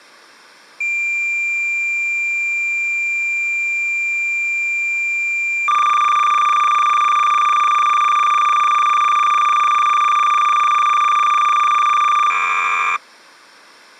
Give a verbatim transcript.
(no speech)